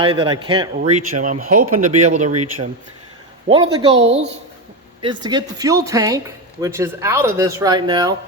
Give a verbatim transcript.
that I can't reach him. I'm hoping to be able to reach him. One of the goals is to get the fuel tank, which is out of this right now,